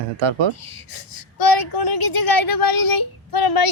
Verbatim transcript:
তারপর পরে কোনো কিছু খাইতে পারি নাই, পরে